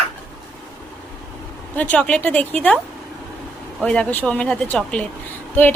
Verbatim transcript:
তোমার চকলেটটা দেখিয়ে দাও। ওই দেখো সৌমের হাতে চকলেট। তো